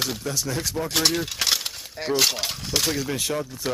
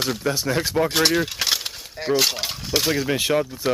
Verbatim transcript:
Is it, that's an Xbox right here? Xbox. Bro, looks like it's been shot with uh,